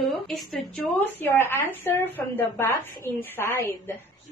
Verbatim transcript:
is to choose your answer from the box inside.